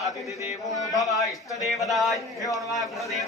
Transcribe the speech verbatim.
अतिथि देवो भव इष्ट देवताय